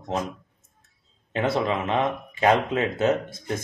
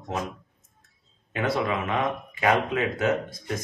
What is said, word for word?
one. என்ன சொல்றாங்கன்னா calculate the specific